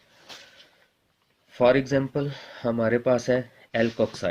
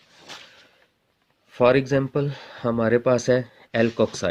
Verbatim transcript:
For example हमारे पास है alkoxide.